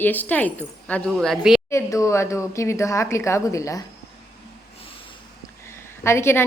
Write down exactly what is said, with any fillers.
ಎಷ್ಟಾಯಿತು ಅದು ಅದು ಬೇರೆದ್ದು ಅದು ಕಿವಿದು ಹಾಕ್ಲಿಕ್ಕೆ ಆಗೋದಿಲ್ಲ. ಅದಕ್ಕೆ ನಾನು